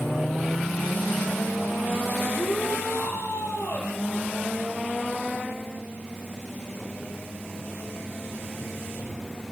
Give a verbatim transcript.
(no speech)